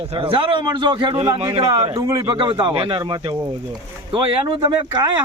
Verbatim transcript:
હજારો મણસો ખેડૂતના દીકરા ડુંગળી પકવતા હોય તો એનું તમે કાંઈ